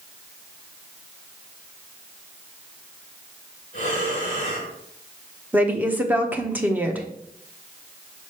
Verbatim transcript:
Lady Isabel continued,